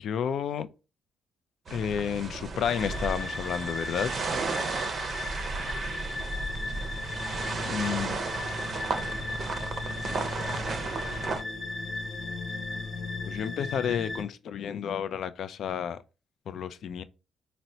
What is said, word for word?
Yo... Eh, en su prime estábamos hablando, ¿verdad? Pues yo empezaré construyendo ahora la casa por los cimientos.